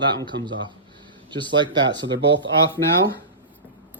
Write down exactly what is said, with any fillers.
That one comes off just like that. So they're both off now.